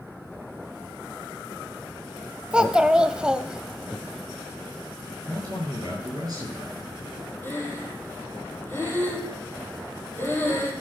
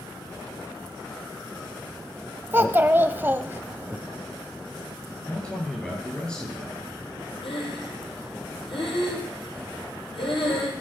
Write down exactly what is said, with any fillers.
The three fish. I'm talking about the rest of